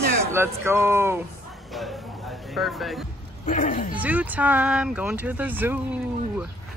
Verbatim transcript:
Let's go. Perfect. Zoo time. Going to the zoo.